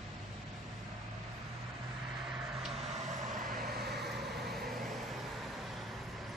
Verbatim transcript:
(no speech)